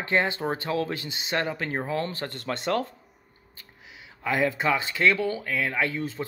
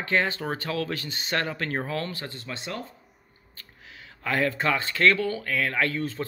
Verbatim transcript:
podcast or a television setup in your home, such as myself, I have Cox Cable, and I use what's